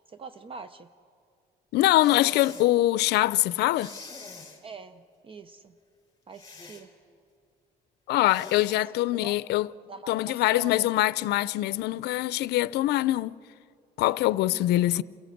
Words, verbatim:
Você gosta de mate? Não, não acho que eu- o chá você fala? É, isso. Ice tea. Ó, eu já Você tomei, gosta eu da tomo de marca vários, mas o Keurig? mate mate mesmo eu nunca cheguei a tomar, não. Qual que é o gosto dele assim?